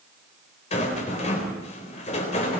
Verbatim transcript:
(no speech)